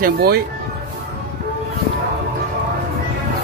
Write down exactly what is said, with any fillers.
Xem bối